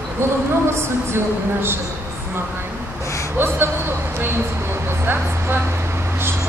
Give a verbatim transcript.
головного суддю наших змагань, основу українського козацтва